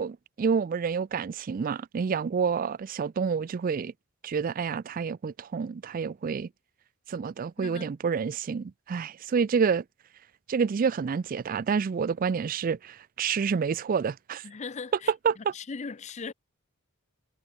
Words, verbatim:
因为我们人有感情嘛，你养过小动物就会觉得，哎呀，它也会痛，它也会怎么的，会有点嗯不忍心。哎，所以这个这个的确很难解答。但是我的观点是，吃是没错的。想吃就吃。